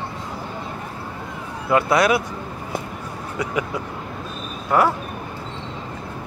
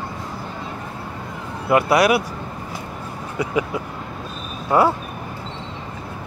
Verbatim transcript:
You are tired? Huh?